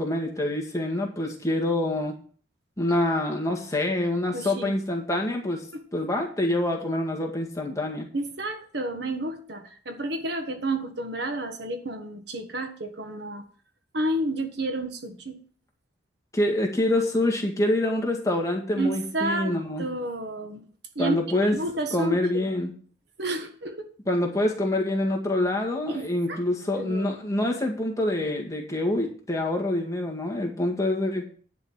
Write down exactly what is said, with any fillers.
comer y te dicen, no, pues quiero una, no sé, una sopa Sushi. instantánea, pues, pues va, te llevo a comer una sopa instantánea. Exacto, me gusta. Eh, Porque creo que estamos acostumbrados a salir con chicas que como, ay, yo quiero un sushi. Que, quiero sushi, quiero ir a un restaurante muy fino, Exacto. Y a cuando mí me puedes gusta comer sushi. bien. Cuando puedes comer bien en otro lado, incluso Exacto. no, no es el punto de, de que, uy, te ahorro dinero, ¿no? El punto es de